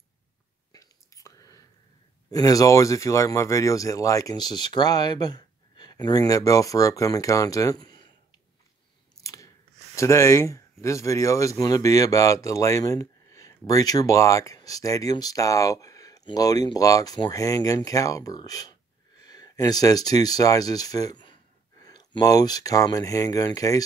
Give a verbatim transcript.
And as always, if you like my videos, hit like and subscribe. And ring that bell for upcoming content. Today, this video is going to be about the Leman Breacher Block Stadium Style Loading Block for handgun calibers. And it says two sizes fit most common handgun cases.